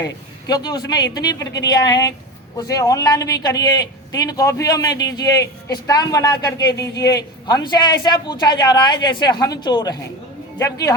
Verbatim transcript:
क्योंकि उसमें इतनी प्रक्रिया है, उसे ऑनलाइन भी करिए, तीन कॉपियों में दीजिए, स्टाम्प बना करके दीजिए। हमसे ऐसा पूछा जा रहा है जैसे हम चोर हैं, जबकि